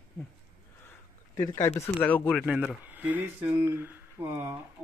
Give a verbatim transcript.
Tiri kai besuk jaga gurit nain daro. Tiri sung